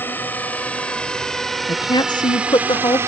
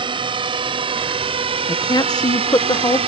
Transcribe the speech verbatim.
I can't see you put the whole